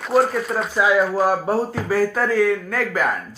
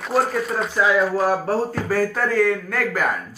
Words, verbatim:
की तरफ से आया हुआ बहुत ही बेहतर ये नेक बैंड